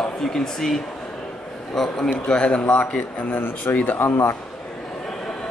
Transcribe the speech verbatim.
You can see, well, let me go ahead and lock it and then show you the unlock